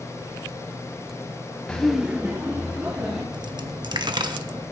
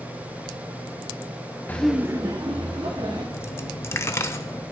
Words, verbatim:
(no speech)